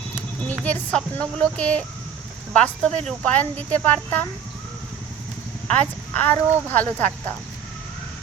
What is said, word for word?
নিজের স্বপ্নগুলোকে বাস্তবে রূপায়ণ দিতে পারতাম, আজ আরও ভালো থাকতাম।